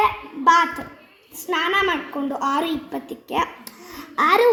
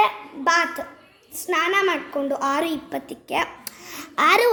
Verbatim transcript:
ಬಾತ್ ಸ್ನಾನ ಮಾಡಿಕೊಂಡು ಆರು ಇಪ್ಪತ್ತಕ್ಕೆ ಆರು